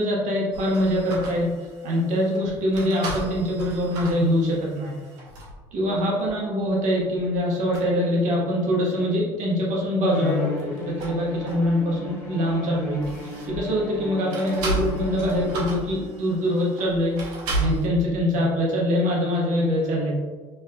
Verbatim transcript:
जात आहेत, फार मजा करत आहेत आणि त्याच गोष्टी म्हणजे आपण त्यांच्याबरोबर जाऊन मजा घेऊ शकत नाही. किंवा हा पण अनुभव होत आहे, की म्हणजे असं वाटायला लागलं, की आपण थोडंसं म्हणजे त्यांच्यापासून बाजूला पडलोय. कुठेतरी बाकीच्या मुलांपासून लांब चाललोय. ते कसं होतं, की मग आपण एखाद्या ग्रुपमधनं बाहेर पडलो, की दूर-दूर होत चाललोय आणि त्यांचं त्यांचं आपलं चाललंय, माझं माझं वेगळं चाललंय.